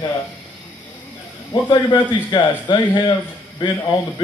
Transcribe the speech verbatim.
Uh, one thing about these guys, they have been on the